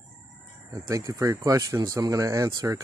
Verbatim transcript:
And thank you for your questions. I'm going to answer